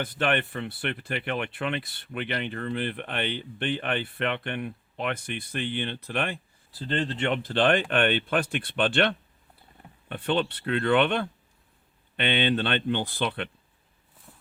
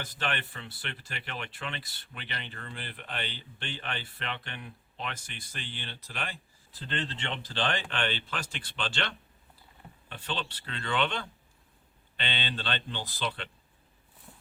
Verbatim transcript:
It's Dave from Supertech Electronics. We're going to remove a B A Falcon I C C unit today. To do the job today, a plastic spudger, a Phillips screwdriver and an eight mil socket.